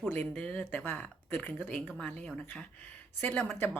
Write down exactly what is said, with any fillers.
พูดเล่นเด้อแต่ว่าเกิดขึ้นกับตัวเองก็มาแล้วนะคะเสร็จแล้วมันจะเบ